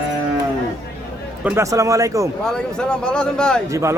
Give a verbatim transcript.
কোন ভাই আসসালামু আলাইকুম। ওয়ালাইকুম সালাম, ভালো আছেন ভাই? জি ভালো।